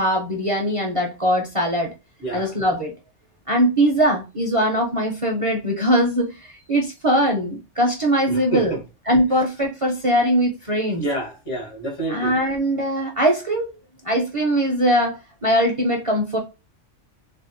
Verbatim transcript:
biryani and that curd salad. I Yeah. just love it. And pizza is one of my favorite because it's fun, customizable, and perfect for sharing with friends. Yeah, yeah, definitely. And uh, ice cream, ice cream is uh, my ultimate comfort